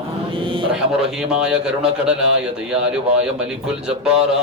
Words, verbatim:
റഹ്മറഹീമായ കരുണക്കടലായ ദയാലുവായ മലിക്കുൽ ജബ്ബാർ